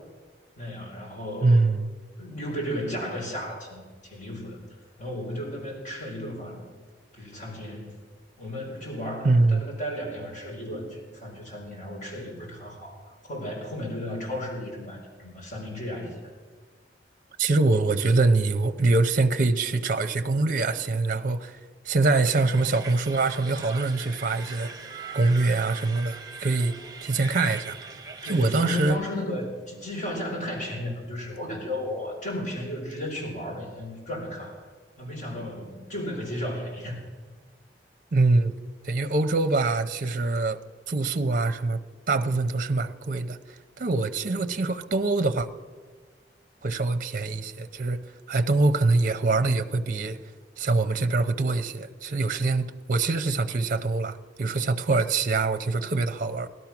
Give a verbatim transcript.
那样，然后嗯。又被这个价格吓得挺挺离谱的。然后我们就那边吃了一顿饭，去餐厅，我们去玩儿，待嗯。待了两天，吃了一顿去饭去餐厅，然后吃的也不是特好，后面后面就到超市里去买什么三明治啊这些。其实我我觉得你我旅游之前可以去找一些攻略啊，先，然后现在像什么小红书啊什么，有好多人去发一些攻略啊什么的，你可以提前看一下。就我当时，我觉得当时那个机机票价格太便宜了，就是我感觉我这么便宜就直接去玩儿了，已经赚着看了。啊，没想到就那个机票便宜。嗯，对，因为欧洲吧，其实住宿啊什么，大部分都是蛮贵的。但是我其实我听说东欧的话会稍微便宜一些，就是哎，东欧可能也玩的也会比像我们这边儿会多一些。其实有时间，我其实是想去一下东欧啦，比如说像土耳其啊，我听说特别的好玩儿。